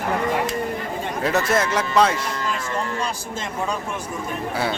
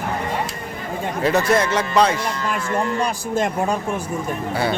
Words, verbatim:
এটা হচ্ছে এক লাখ বাইশ। লম্বা সুরে বর্ডার ক্রস বলতে। হ্যাঁ